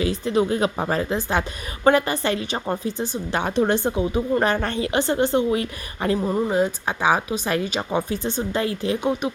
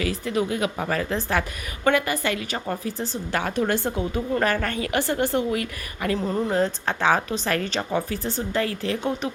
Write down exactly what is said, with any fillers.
ते दोघे गप्पा मारत असतात. पण आता सायलीच्या कॉफीचं सुद्धा थोडंसं कौतुक होणार नाही असं कसं होईल, आणि म्हणूनच आता तो सायलीच्या कॉफीचं सुद्धा इथे कौतुक